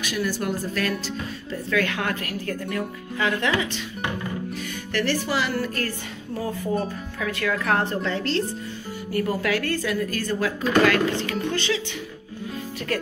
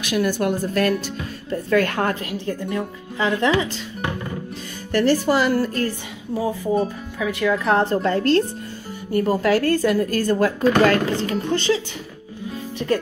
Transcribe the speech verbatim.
as well as a vent, but it's very hard for him to get the milk out of that. Then this one is more for premature calves or babies, newborn babies, and it is a good way because you can push it to get